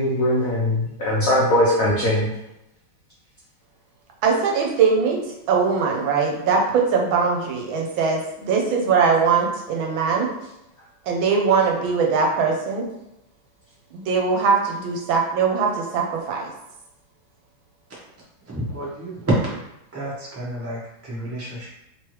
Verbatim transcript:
And some boys can change. I said if they meet a woman, right, that puts a boundary and says, this is what I want in a man, and they want to be with that person, they will have to do sac- they will have to sacrifice. What do you think? That's kind of like the relationship.